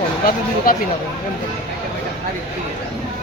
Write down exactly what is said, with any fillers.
Bago dulu kapi na rin.